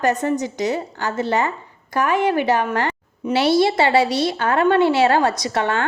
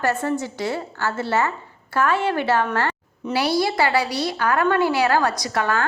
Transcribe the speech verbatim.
பிசைஞ்சிட்டு அதில் காய விடாமல் நெய்யை தடவி அரை மணி நேரம் வச்சுக்கலாம்.